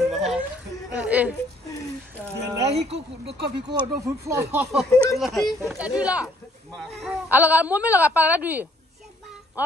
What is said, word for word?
Lagi kok kok biko do food floor. Tadi lah. Ala kan mo me la para du.